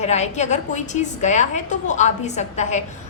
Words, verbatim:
रहा है कि अगर कोई चीज़ गया है तो वो आ भी सकता है।